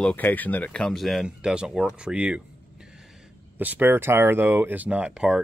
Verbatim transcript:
location that it comes in doesn't work for you. The spare tire though is not part